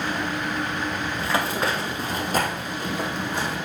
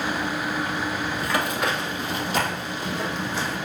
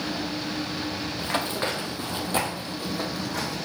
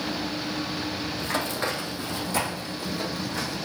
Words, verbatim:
(no speech)